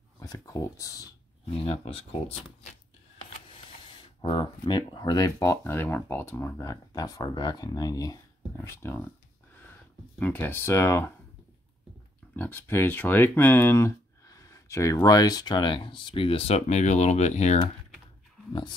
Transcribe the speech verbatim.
with the Colts, Indianapolis Colts. Or maybe, were they bought? No, they weren't Baltimore back that far back in ninety. They're still in. Okay, so next page, Troy Aikman, Jerry Rice. Try to speed this up maybe a little bit here. Not